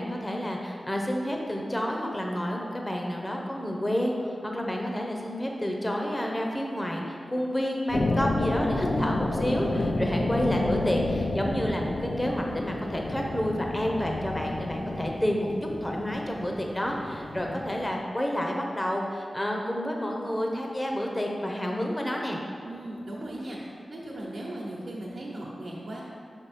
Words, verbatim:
Có thể là, à, xin phép từ chối hoặc là ngồi ở một cái bàn nào đó có người quen, hoặc là bạn có thể là xin phép từ chối, a, ra phía ngoài khuôn viên, ban công gì đó để hít thở một xíu, rồi hãy quay lại bữa tiệc, giống như là một cái kế hoạch để mà có thể thoát lui và an toàn cho bạn, để bạn có thể tìm một chút thoải mái trong bữa tiệc đó. Rồi có thể là quay lại bắt đầu, ờ, cùng với mọi người tham gia bữa tiệc và hào hứng với nó nè. Ừm, đúng rồi nha. Nói chung là nếu mà nhiều khi mình thấy ngột ngạt quá